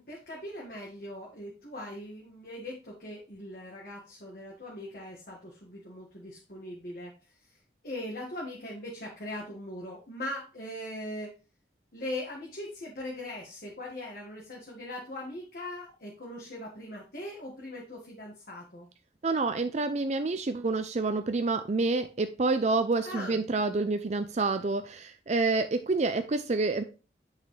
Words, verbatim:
Per capire meglio, eh, tu hai, mi hai detto che il ragazzo della tua amica è stato subito molto disponibile e la tua amica invece ha creato un muro, ma eh, le amicizie pregresse quali erano? Nel senso che la tua amica eh, conosceva prima te o prima il tuo fidanzato? No, no, entrambi i miei amici conoscevano prima me e poi dopo è Ah, subentrato il mio fidanzato. Eh, e quindi è, è questo che